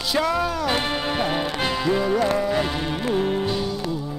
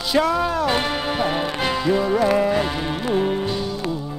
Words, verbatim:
child, you're as a moon.